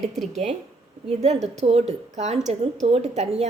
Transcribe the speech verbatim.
எடுத்திருக்கேன். இது அந்த தோடு காஞ்சதும் தோடு தனியாக